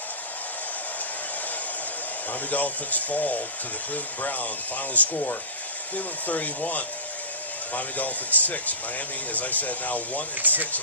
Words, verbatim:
Miami Dolphins fall to the Cleveland Browns. Final score, Cleveland thirty-one, Miami Dolphins six. Miami, as I said, now one and six.